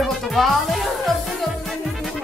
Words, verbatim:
Готували.